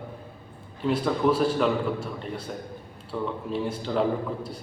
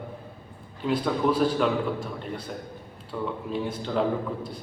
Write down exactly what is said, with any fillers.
ইমেজটা ফুল size download করতে হবে, ঠিক আছে। তো আমি ইমেজটা ডাউনলোড করতেছি।